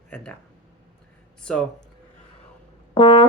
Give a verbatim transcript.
and down. So